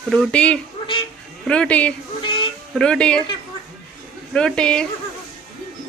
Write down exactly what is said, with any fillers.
frutti frutti frutti frutti